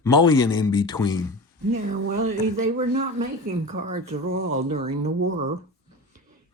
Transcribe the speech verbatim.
mullion in between. Yeah, well, they were not making cards at all during the war.